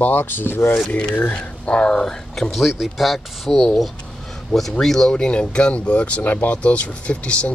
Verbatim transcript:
boxes right here are completely packed full with reloading and gun books, and I bought those for fifty cents